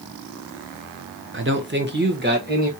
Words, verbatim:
I don't think you've got any